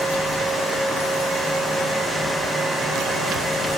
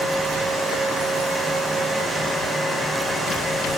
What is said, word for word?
(no speech)